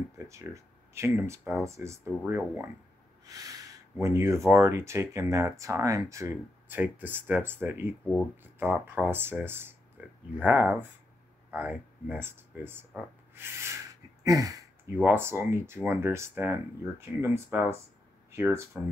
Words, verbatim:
that your kingdom spouse is the real one. When you've already taken that time to take the steps that equal the thought process that you have, I messed this up. You also need to understand your kingdom spouse hears from